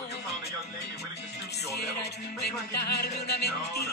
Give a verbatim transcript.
Quisiera yo inventarme una mentira.